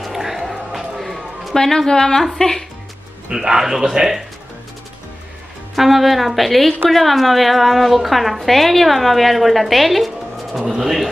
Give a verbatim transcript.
Bueno, ¿qué vamos a hacer? Ah, yo qué sé. Vamos a ver una película, vamos a ver, vamos a buscar una serie, vamos a ver algo en la tele. Como tú digas.